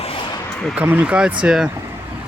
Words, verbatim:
комунікація